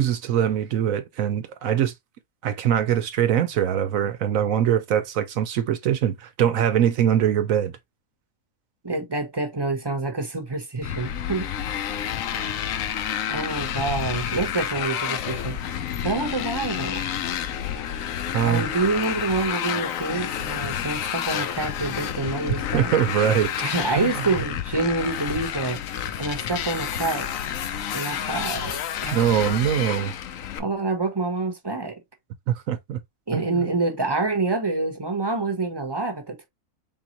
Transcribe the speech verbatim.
to let me do it, and I just I cannot get a straight answer out of her, and I wonder if that's like some superstition. Don't have anything under your bed. That that definitely sounds like a superstition. Oh my god, that's definitely a superstition. But I wonder why though. Um, Um, do you remember when we were kids, uh, when stuff on the crack and get the money stuff? right. I used to genuinely believe that when I stepped on the crack and I cried. No, I thought I broke my mom's back. no. And, and, and the, the irony of it is my mom wasn't even alive at the